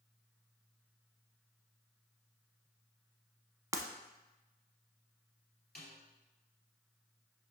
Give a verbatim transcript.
(no speech)